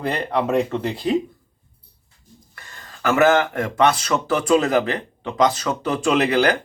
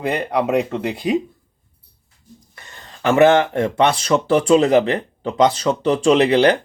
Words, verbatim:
আমরা একটু দেখি। আমরা পাঁচ সপ্তাহ চলে যাবে, তো পাঁচ সপ্তাহ চলে গেলে